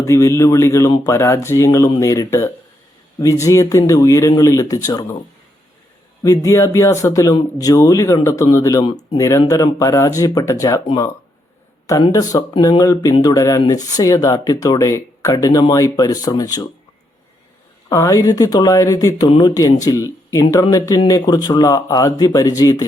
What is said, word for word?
വെല്ലുവിളികളും പരാജയങ്ങളും നേരിട്ട് വിജയത്തിൻ്റെ ഉയരങ്ങളിൽ എത്തിച്ചേർന്നു. വിദ്യാഭ്യാസത്തിലും ജോലി കണ്ടെത്തുന്നതിലും നിരന്തരം പരാജയപ്പെട്ട ജാക്ക് മാ തൻ്റെ സ്വപ്നങ്ങൾ പിന്തുടരാൻ നിശ്ചയദാർഢ്യത്തോടെ കഠിനമായി പരിശ്രമിച്ചു. ആയിരത്തി തൊള്ളായിരത്തി തൊണ്ണൂറ്റി അഞ്ചിൽ ഇന്റർനെറ്റിനെ കുറിച്ചുള്ള ആദ്യ പരിചയത്തിൽ